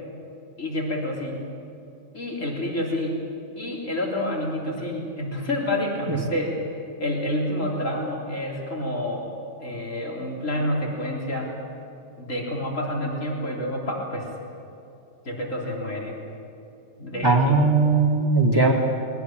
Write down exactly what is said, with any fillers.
y siempre tosí. Y el grillo sí, y el otro amiguito sí. Entonces básicamente el, el último tramo es como eh, un plano secuencia de cómo va pasando el tiempo y luego pa, pues Gepetto se muere. De Ah, ya.